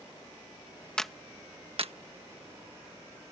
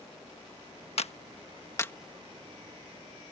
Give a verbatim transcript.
(no speech)